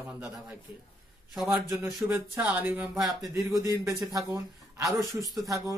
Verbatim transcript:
আমার দাদা ভাইকে। সবার জন্য শুভেচ্ছা। আলী ইমাম ভাই আপনি দীর্ঘদিন বেঁচে থাকুন, আরো সুস্থ থাকুন।